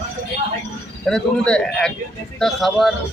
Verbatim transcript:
তাহলে তুমি তো একটা খাবার